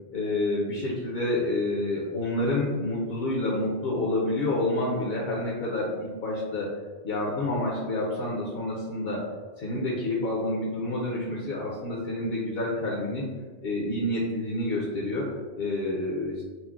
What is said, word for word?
Eee, bir şekilde, eee, onların mutluluğuyla mutlu olabiliyor olman bile her ne kadar ilk başta yardım amaçlı yapsan da sonrasında senin de keyif aldığın bir duruma dönüşmesi aslında senin de güzel kalbini, eee, iyi niyetliliğini gösteriyor. Eee, s